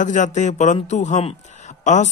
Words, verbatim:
थक जाते हैं, परंतु हम